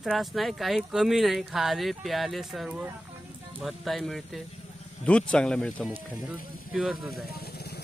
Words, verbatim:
त्रास नाही, काही कमी नाही, खाले प्याले सर्व भत्ताही मिळते. दूध चांगलं मिळतं, मुख्य दूध प्युअर दूध आहे.